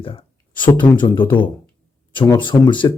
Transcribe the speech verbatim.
소통 전도도 종합 선물 세트